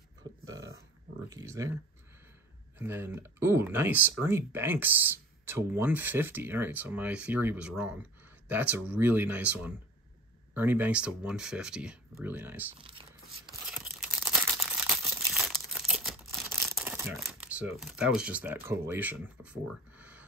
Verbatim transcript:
Put the rookies there. And then, ooh, nice. Ernie Banks to one fifty. All right, so my theory was wrong. That's a really nice one. Ernie Banks to one fifty. Really nice. All right, so that was just that collation before.